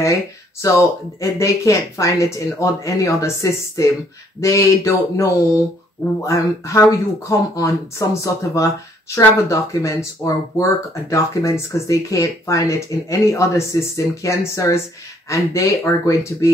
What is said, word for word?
Okay, so they can't find it in any other system. They don't know um, how you come on some sort of a travel documents or work documents, because they can't find it in any other system, cancers, and they are going to be